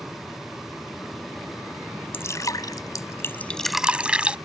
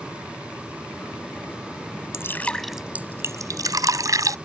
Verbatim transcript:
(no speech)